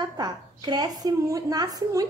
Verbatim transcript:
Tá, cresce muito, nasce muito